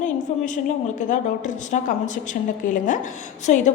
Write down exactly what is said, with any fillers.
இன்ஃபர்மேஷனில் உங்களுக்கு ஏதாவது டவுட் இருந்துச்சுன்னா கமெண்ட் செக்ஷனில் கேளுங்க. ஸோ இதை